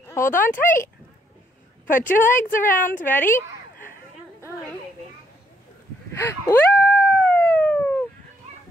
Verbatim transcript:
Hold on tight. Put your legs around. Ready? Uh-uh. Woo!